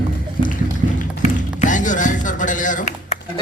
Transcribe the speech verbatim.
Thank you Rajeshwar Patel గారు.